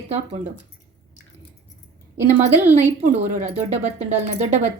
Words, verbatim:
ಕಾಪುಂಡು ಇನ್ನು ಮಗಲನ್ನ ಇಪ್ಪುಂಡು ಊರೂರ ದೊಡ್ಡ ಬತ್ತುಂಡಲ್ನ ದೊಡ್ಡ ಬತ್ತ